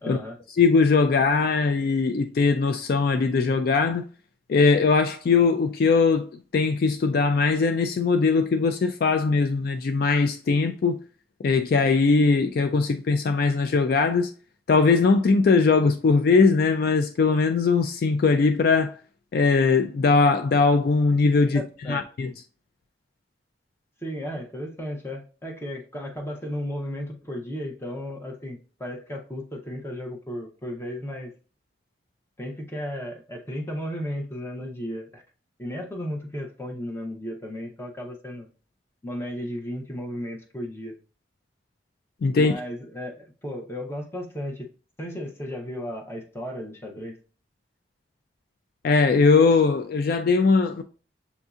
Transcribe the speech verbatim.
Eu Aham. consigo jogar e, e ter noção ali da jogada. É, eu acho que o, o que eu tenho que estudar mais é nesse modelo que você faz mesmo, né? De mais tempo, é, que aí que aí eu consigo pensar mais nas jogadas. Talvez não trinta jogos por vez, né? Mas pelo menos uns cinco ali para dar, dar algum nível de É, treinamento. sim, é interessante, é. É que acaba sendo um movimento por dia, então, assim, parece que assusta trinta jogos por, por vez, mas pense que é, é trinta movimentos, né, no dia. E nem é todo mundo que responde no mesmo dia também, então acaba sendo uma média de vinte movimentos por dia. Entende? Mas, é, pô, eu gosto bastante. Não sei se você já viu a, a história do xadrez. É, eu, eu já dei uma.